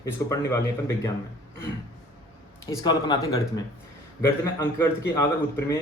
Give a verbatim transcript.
इसको पढ़ने वाले हैं अपन विज्ञान में। इसका बाद अपन आते हैं गणित में। गणित में अंकगणित की अगर उत्प्रमेय